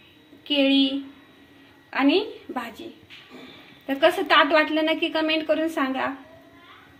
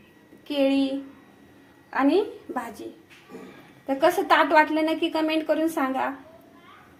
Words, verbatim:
केळी आणि भाजी. तर कसं ताट वाटलं नक्की कमेंट करून सांगा.